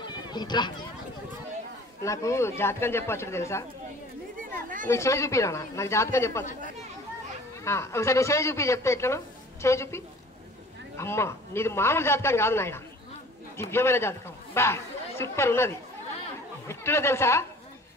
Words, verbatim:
ఇట్లా నాకు జాతకం చెప్పొచ్చు తెలుసా? నీ చేయి చూపినా నాకు జాతకం చెప్పొచ్చు. ఒకసారి నీ చేయి చూపి చెప్తే ఎట్లను చేయి చూపి. అమ్మ నీది మామూలు జాతకం కాదు నాయన, దివ్యమైన జాతకం. బా సూపర్ ఉన్నది. ఎట్లా తెలుసా?